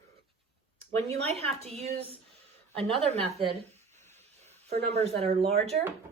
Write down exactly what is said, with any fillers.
When you might have to use another method for numbers that are larger,